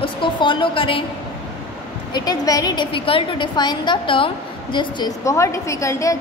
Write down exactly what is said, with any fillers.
उसको फॉलो करें। It is very difficult to define the term justice, बहुत difficult है